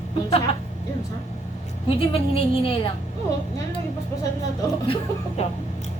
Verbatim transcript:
Yung sa? Yung sa? Hindi man hinay-hinay lang. Oo, yan lang ipaspasan na to.